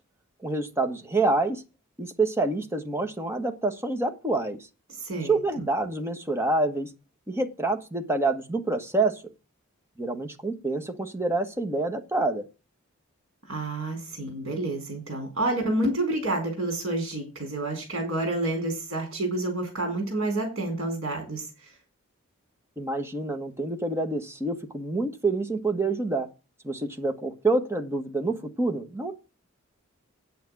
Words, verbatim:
com resultados reais e especialistas mostram adaptações atuais. Se houver Certo. dados mensuráveis e retratos detalhados do processo, geralmente compensa considerar essa ideia adaptada. Ah, sim, beleza, então. Olha, muito obrigada pelas suas dicas. Eu acho que agora, lendo esses artigos, eu vou ficar muito mais atenta aos dados. Imagina, não tendo que agradecer, eu fico muito feliz em poder ajudar. Se você tiver qualquer outra dúvida no futuro, não